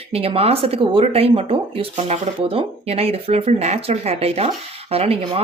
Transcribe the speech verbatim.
நீங்கள் மாதத்துக்கு ஒரு டைம் மட்டும் யூஸ் பண்ணால் கூட போதும். ஏன்னா இது full full natural hair dye தான். அதனால் நீங்கள் மா